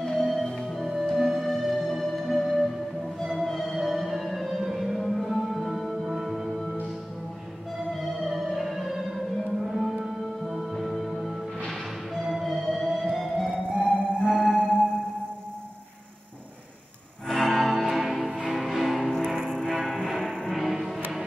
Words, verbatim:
(no speech)